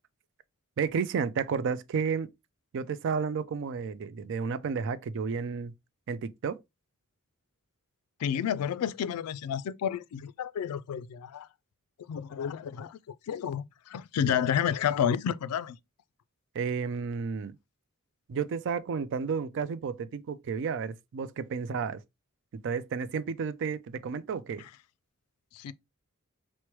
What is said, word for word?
Ve, Cristian, ¿te acordás que yo te estaba hablando como de, de, de- de una pendejada que yo vi en, en TikTok? Sí, me acuerdo pues que me lo mencionaste por encima, pero pues ya como tal la temática, ¿qué? ¿Cómo? Pues ya, ya se me escapa, ¿oíste? Recordame. Em, yo te estaba comentando de un caso hipotético que vi, a ver vos qué pensabas. Entonces, ¿tenés tiempito? Yo te, te, te comento o qué. Sí,